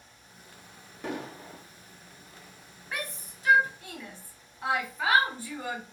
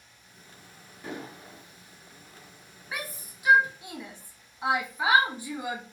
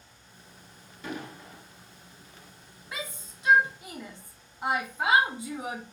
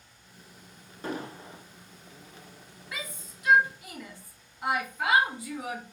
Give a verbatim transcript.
Mister Penis, I found you a